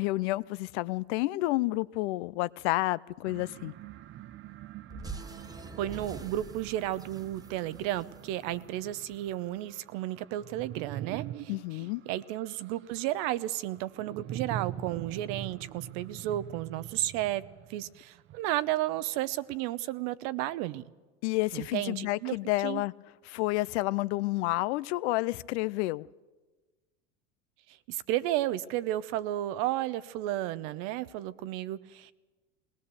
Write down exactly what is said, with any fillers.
Reunião que vocês estavam tendo ou um grupo WhatsApp, coisa assim? Foi no grupo geral do Telegram, porque a empresa se reúne e se comunica pelo Telegram, né? Uhum. E aí tem os grupos gerais, assim. Então, foi no grupo geral, com o gerente, com o supervisor, com os nossos chefes. Do nada, ela lançou essa opinião sobre o meu trabalho ali. E esse Entende? feedback Eu fiquei... dela foi assim, ela mandou um áudio ou ela escreveu? Escreveu, escreveu, falou, olha, fulana, né? Falou comigo.